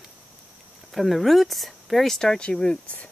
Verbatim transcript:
from the roots, very starchy roots.